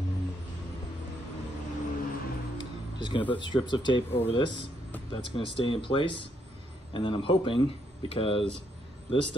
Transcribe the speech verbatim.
Just gonna put strips of tape over this. That's gonna stay in place. And then I'm hoping, because this stuff